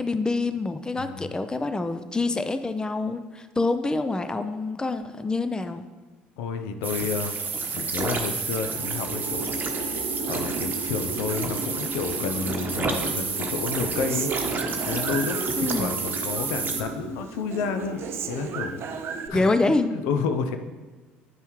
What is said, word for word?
bim bim, một cái gói kẹo, cái bắt đầu chia sẻ cho nhau. Tôi không biết ở ngoài ông có như thế nào. Ôi thì tôi uh, nhớ là hồi xưa thì học với kiểu ở cái trường tôi nó cũng kiểu cần cần chỗ nhiều cây ấy. Tôi rất thích mà còn có cả rắn nó chui ra nữa. Ghê quá vậy. Ừ,